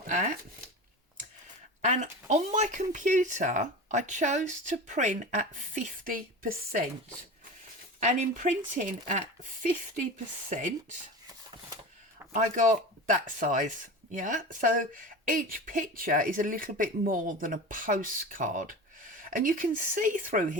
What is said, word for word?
at. And on my computer, I chose to print at fifty percent. And in printing at fifty percent, I got that size. Yeah, so each picture is a little bit more than a postcard. And you can see through